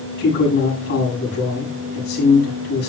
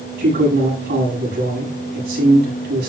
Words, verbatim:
She could not follow the drawing. It seemed to